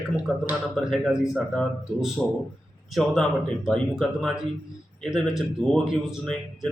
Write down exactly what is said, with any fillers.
ਇੱਕ ਮੁਕੱਦਮਾ ਨੰਬਰ ਹੈਗਾ ਜੀ ਸਾਡਾ ਦੋ ਸੌ ਚੌਦਾਂ ਵਟੇ ਬਾਈ ਮੁਕੱਦਮਾ ਜੀ। ਇਹਦੇ ਵਿੱਚ ਦੋ ਅਕਿਊਜ਼ਡ ਨੇ।